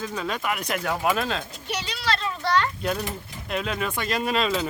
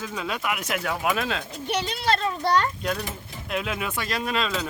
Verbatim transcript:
Ne tanışacağım bana ne? Gelin var orada. Gelin evleniyorsa kendin evlen.